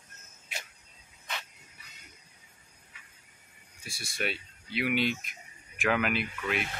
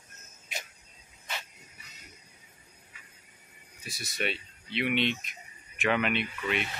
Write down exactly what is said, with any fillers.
This is a unique Germanic Greek